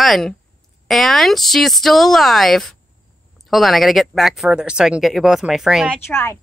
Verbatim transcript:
And she's still alive. Hold on, I gotta get back further so I can get you both in my frame. But I tried.